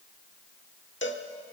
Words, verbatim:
(no speech)